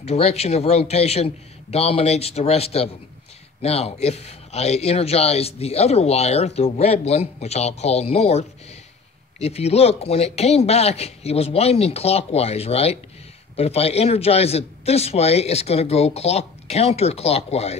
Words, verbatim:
direction of rotation dominates the rest of them. Now, if I energize the other wire, the red one, which I'll call north, if you look, when it came back, it was winding clockwise, right? But if I energize it this way, it's going to go clock counterclockwise.